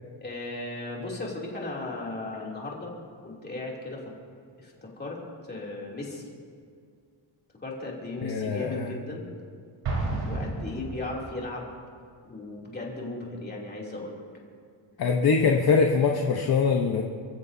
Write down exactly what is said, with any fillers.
آه، بص يا صديقي، انا النهارده كنت قاعد كده فافتكرت آه، ميسي. افتكرت قد ايه ميسي جامد آه، جدا، وقد ايه بيعرف يلعب، وبجد مبهر يعني، عايز اقول لك. قد ايه كان فرق في ماتش برشلونة